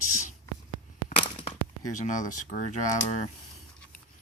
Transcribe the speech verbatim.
Here's another screwdriver.